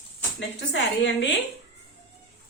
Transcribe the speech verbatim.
Next sari అండి.